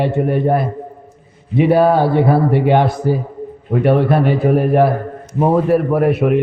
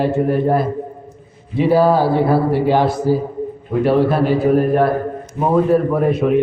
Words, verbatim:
চলে যায়, যেটা যেখান থেকে আসছে ওইটা ওইখানে চলে যায়। মওতের পরে শরীর